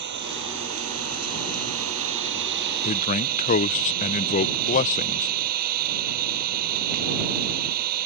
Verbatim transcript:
They drank toasts and invoked blessings.